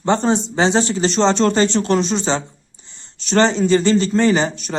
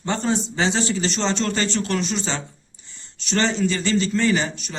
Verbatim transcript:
Bakınız benzer şekilde şu açıortay için konuşursak şuraya indirdiğim dikme ile şuraya